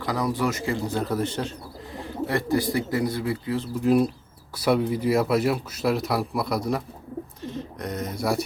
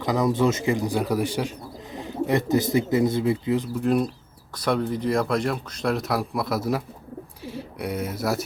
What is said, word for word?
Kanalımıza hoş geldiniz arkadaşlar. Evet, desteklerinizi bekliyoruz. Bugün kısa bir video yapacağım kuşları tanıtmak adına. Ee, zaten